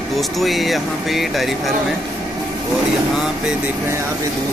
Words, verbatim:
दोस्तों ये यहाँ पे डायरी फार्म है और यहाँ पे देख रहे हैं आप ये दूध